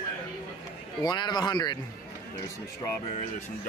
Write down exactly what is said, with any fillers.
One out of a hundred. There's some strawberry, there's some